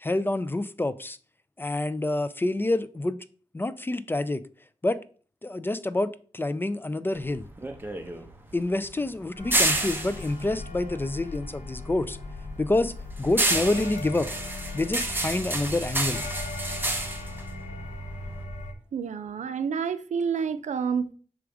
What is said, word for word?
held on rooftops, and uh, failure would not feel tragic, but uh, just about climbing another hill. Okay, good. Investors would be confused but impressed by the resilience of these goats, because goats never really give up, they just find another angle. Yeah, and I feel like um,